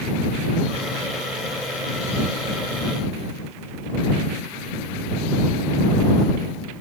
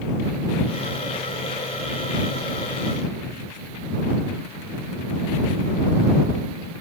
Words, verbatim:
(no speech)